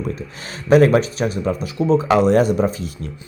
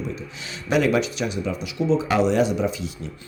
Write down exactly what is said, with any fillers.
робити. Далі, як бачите, Чак забрав наш кубок, але я забрав їхній.